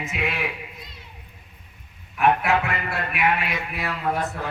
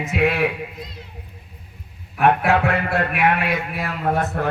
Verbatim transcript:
आतापर्यंत ज्ञान यज्ञ मला